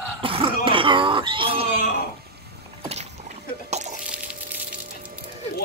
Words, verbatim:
Oh.